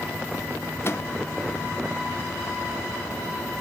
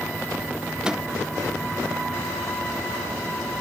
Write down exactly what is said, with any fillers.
(no speech)